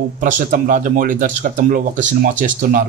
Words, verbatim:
ప్రస్తుతం రాజమౌళి దర్శకత్వంలో ఒక సినిమా చేస్తున్నారు.